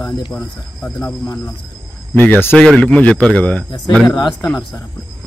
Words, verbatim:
అందేపోవడం sir, Padmanabha మండలం sir. మీకు SI గారు వెళ్ళిపోమని చెప్పారు కదా? ఎస్ఐ గారు రాస్తున్నారు సార్ అప్పుడు.